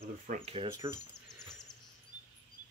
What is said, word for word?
of the front caster.